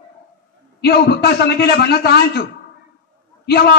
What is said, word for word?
यो उपभोक्ता समितिले भन्न चाहन्छु कि अब